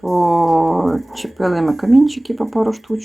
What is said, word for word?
Почепили ми камінчики по пару штучок.